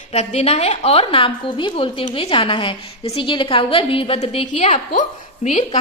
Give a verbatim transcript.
रख देना है और नाम को भी बोलते हुए जाना है। जैसे ये लिखा हुआ है वीरभद्र, देखिए आपको वीर